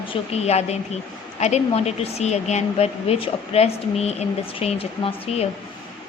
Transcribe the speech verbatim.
बच्चों की यादें थी. I didn't want to see again, but which oppressed me in the strange atmosphere.